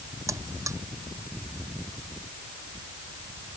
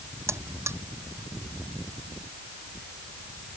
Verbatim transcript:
(no speech)